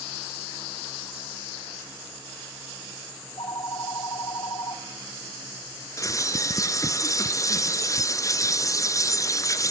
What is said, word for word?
(no speech)